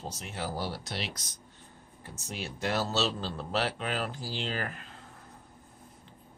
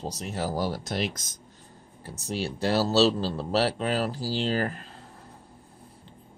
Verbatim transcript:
We'll see how long it takes. You can see it downloading in the background here.